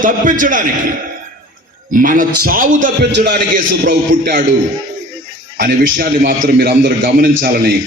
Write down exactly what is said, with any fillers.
తప్పించడానికి, మన చావు తప్పించడానికి యేసు ప్రభు పుట్టాడు అనే విషయాన్ని మాత్రం మీరందరూ గమనించాలని